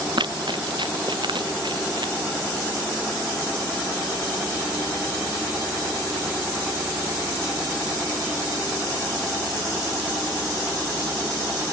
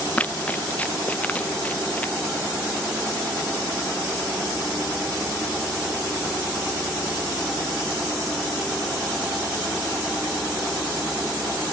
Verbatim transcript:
(no speech)